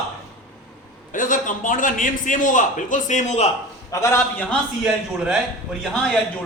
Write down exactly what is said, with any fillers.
अच्छा sir compound का name same होगा, बिल्कुल सेम होगा। अगर आप यहां सी एल जोड़ रहे हैं और यहां एच जोड़